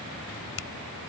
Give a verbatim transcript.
(no speech)